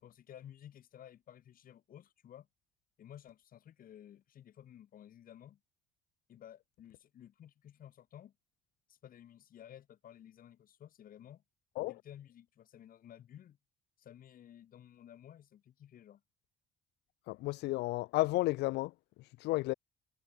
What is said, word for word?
penser qu'à la musique, et cetera, et pas réfléchir autre, tu vois. Et moi, c'est un, c'est un truc, euh, je sais que des fois, même pendant les examens, et bah, le, le premier truc que je fais en sortant, c'est pas d'allumer une cigarette, c'est pas de parler de l'examen ni quoi que ce soit, c'est vraiment d'écouter la musique, tu vois. Ça met dans ma bulle, ça met dans mon monde à moi et ça me fait kiffer, genre. Ah, moi, c'est en... avant l'examen. Je suis toujours avec la